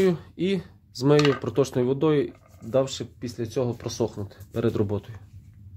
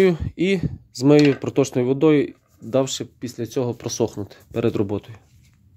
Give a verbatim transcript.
І змию проточною водою, давши після цього просохнути перед роботою.